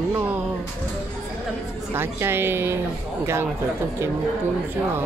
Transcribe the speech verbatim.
nó tá chay gần từ tôi kiếm tôi chứ